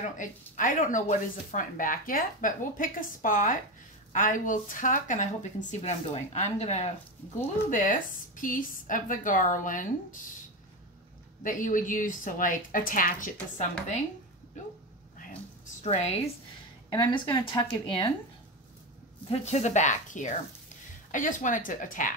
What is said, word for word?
I don't, it, I don't know what is the front and back yet, but we'll pick a spot. I will tuck, and I hope you can see what I'm doing. I'm going to glue this piece of the garland that you would use to like attach it to something. Ooh, I have strays. And I'm just going to tuck it in to, to the back here. I just want it to attach.